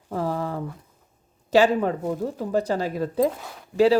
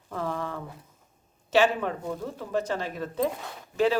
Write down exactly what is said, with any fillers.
Carry ಮಾಡ್ಬೋದು, ತುಂಬ ಚೆನ್ನಾಗಿರುತ್ತೆ. ಬೇರೆ